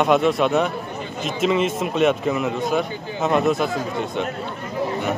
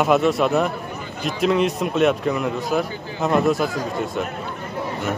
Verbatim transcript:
Hafazor sada yetti ming yuz so'm qilyapti ko'mini do'stlar. Hafazor satsin bittasi.